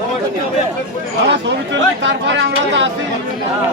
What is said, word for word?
তারপরে আমরা তো আছি।